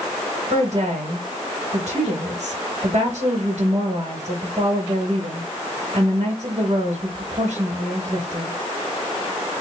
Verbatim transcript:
For a day, for two days, the bachelors were demoralized at the fall of their leader, and the Knights of the Rose were proportionately uplifted.